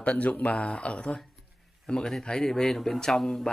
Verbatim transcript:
tận dụng bà ở thôi. Mọi người có thể thấy thì bên bên trong bà